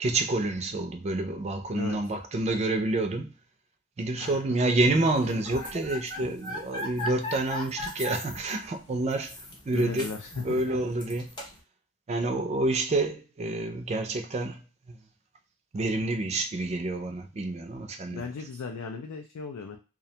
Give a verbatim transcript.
keçi kolonisi oldu. Böyle balkonumdan evet. baktığımda görebiliyordum. Gidip sordum ya yeni mi aldınız? Yok dedi işte dört tane almıştık ya. Onlar üredi. Öyle oldu diye. Yani o, o işte e, gerçekten verimli bir iş gibi geliyor bana. Bilmiyorum ama sen ne? Bence güzel yani. Bir de şey oluyor.